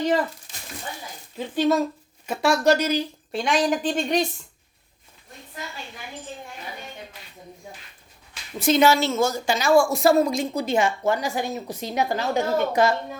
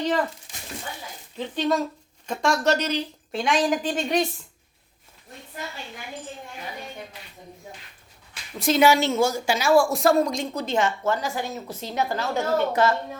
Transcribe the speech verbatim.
Yo. Kirti mong katagga diri. Pinayin na T V Grace. Wait sa kay naning kay naning. Si naning wag tanawa usa mo maglingkod diha. Kuan na sa ninyong kusina tanaw daghang ka.